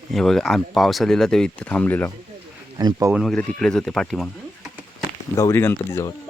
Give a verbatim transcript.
हे बघा आम्ही पाऊस आलेला तेव्हा इथे थांबलेलो आणि पवन वगैरे तिकडेच होते पाठीमाग गौरी गणपतीजवळ.